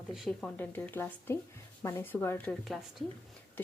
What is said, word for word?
আমাদের সেই ফন্টেন্টের ক্লাসটি, মানে সুগারেটের ক্লাসটি। তো